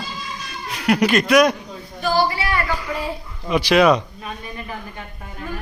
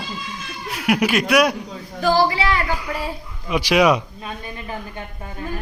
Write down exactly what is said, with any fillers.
ਕਿਤੇ ਡੋਗ ਲਿਆ ਕੱਪੜੇ। ਅੱਛਾ ਨਾਨੇ ਨੇ ਡਨ ਕਰਤਾ।